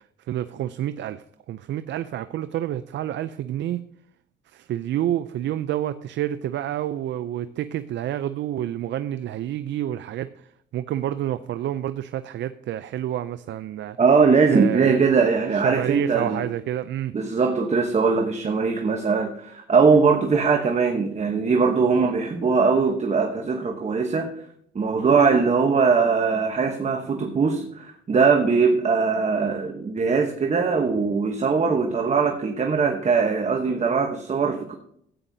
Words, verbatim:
في في خمسمية ألف. خمسمية ألف يعني كل طالب هيدفع له ألف جنيه في اليوم في اليوم دوت، تيشيرت بقى و- والتيكت اللي هياخده والمغني اللي هيجي والحاجات. ممكن برضو نوفر لهم برضو شوية حاجات حلوة مثلا، اه لازم كده آه، كده يعني، عارف انت شماريخ أو حاجة ال- زي كده. مم. بالظبط، كنت لسه اقول لك الشماريخ مثلا. او برضو في حاجه كمان يعني، دي برضو هم بيحبوها قوي وبتبقى كذكرى كويسه. موضوع اللي هو حاجه اسمها فوتو بوث. ده بيبقى جهاز كده ويصور ويطلع لك الكاميرا ك- قصدي بيطلع لك الصور